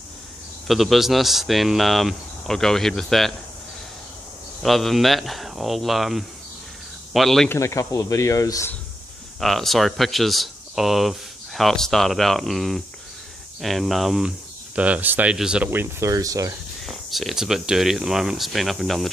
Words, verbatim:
for the business, then um, I'll go ahead with that. But other than that, I'll um, might link in a couple of videos, uh, sorry, pictures of how it started out and and um, the stages that it went through. So see, it's a bit dirty at the moment. It's been up and down the